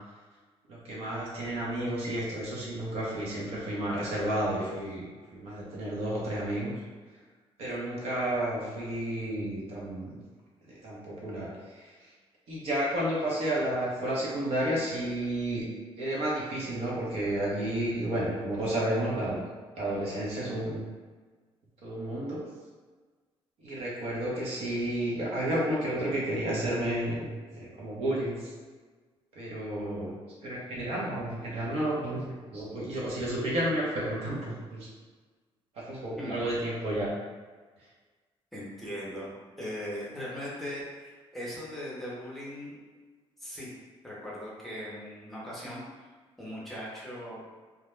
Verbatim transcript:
los que más tienen amigos y esto, eso sí, nunca fui, siempre fui más reservado y fui, fui más de tener dos o tres amigos, pero nunca fui tan, eh, tan popular. Y ya cuando pasé a la escuela secundaria sí era más difícil, ¿no? Porque allí, bueno, como todos sabemos, la adolescencia es un todo un mundo. Y recuerdo que sí, había uno que otro que quería hacerme eh, como bullying, pero, pero en general no, en general no, no me afectó. O, y yo, o si lo sufrí ya no me afectó tampoco. Hace un poco, algo de tiempo ya. Entiendo. Eh, realmente eso de, de bullying, sí. Recuerdo que en una ocasión un muchacho